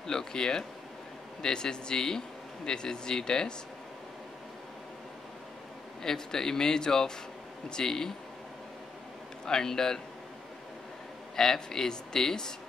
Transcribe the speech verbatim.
Look here, this is G, this is G dash. If the image of G under F is this,